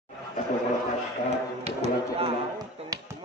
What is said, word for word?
atau kalau khas kurang populer